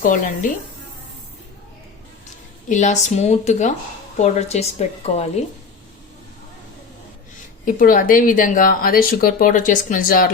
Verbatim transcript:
పెట్టుకోవాలండి. ఇలా స్మూత్గా పౌడర్ చేసి పెట్టుకోవాలి. ఇప్పుడు అదే విధంగా అదే షుగర్ పౌడర్ చేసుకున్న జార్